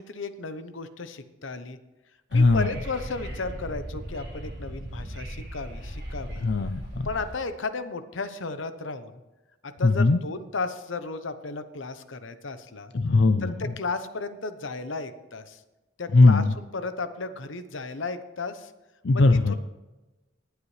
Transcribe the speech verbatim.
तरी एक नवीन गोष्ट शिकता आली. मी बरेच हां. वर्ष विचार करायचो, की आपण एक नवीन भाषा शिकावी, शिकावी. हां, पण हां. आता एखाद्या मोठ्या शहरात राहून, आता हं, जर हं. दोन तास जर रोज आपल्याला क्लास करायचा असला, हो, तर हो, त्या हो. क्लासपर्यंत जायला एक तास. त्या हं. क्लासहून परत आपल्या घरी जायला एक तास. मग तिथून बरोबर.